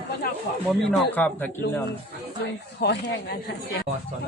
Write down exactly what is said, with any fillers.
บ่มีนอกครับถ้ากินแล้วลุงคอแห้งนะเสีย